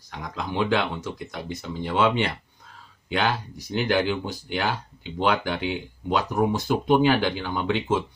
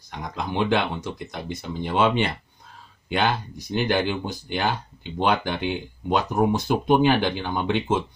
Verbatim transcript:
sangatlah mudah untuk kita bisa menjawabnya. Ya, di sini dari rumus ya dibuat dari buat rumus strukturnya dari nama berikut.